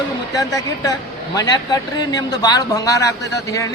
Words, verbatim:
ಮುತ್ಯ ಅಂತ ಕಿಟ್ಟ ಮನ್ಯಾಗ ಕಟ್ರಿ ನಿಮ್ದು ಬಾಳ ಬಂಗಾರ ಆಗ್ತೈತೆ ಅಂತ ಹೇಳಿ